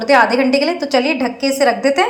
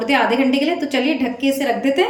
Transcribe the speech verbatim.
होते आधे घंटे के लिए। तो चलिए ढक के इसे रख देते हैं।